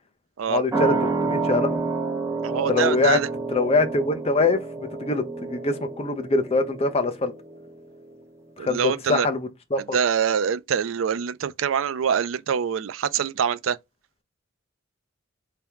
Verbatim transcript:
اه اقعد يتشال ثلاثمية شقلة. هو انت ده لو ده, وقعت ده. انت لو وقعت وانت واقف بتتجلط، جسمك كله بيتجلط لو وقعت وانت واقف على الاسفلت. تخيل ده لو انت اللي... تتسحل وتتنفض. ده انت اللي انت بتتكلم عنه الوقت اللي انت والحادثه اللي انت عملتها.